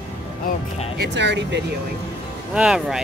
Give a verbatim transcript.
Okay. It's already videoing. All right.